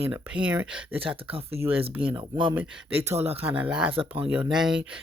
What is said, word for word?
being a parent. They tried to come for you as being a woman. They told all kind of lies upon your name.